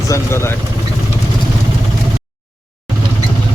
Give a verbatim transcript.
जंगल आहे.